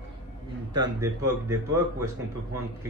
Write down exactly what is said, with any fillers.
une teinte d'époque d'époque, ou est-ce qu'on peut prendre quelque